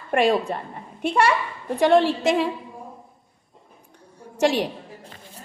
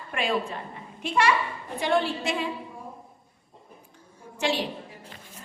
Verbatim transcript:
प्रयोग जानना है। ठीक है, तो चलो लिखते हैं। चलिए